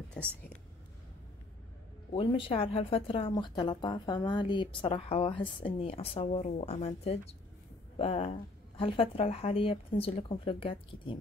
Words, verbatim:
التسهيل. والمشاعر هالفترة مختلطة، فما لي بصراحة واهس اني اصور وامنتج، فهالفترة الحالية بتنزل لكم فلوقات قديمة.